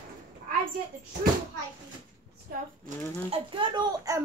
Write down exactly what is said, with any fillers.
I get the true hypey stuff. Mm-hmm. A good old M